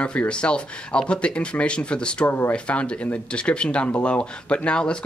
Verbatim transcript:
for yourself. I'll put the information for the store where I found it in the description down below, but now let's go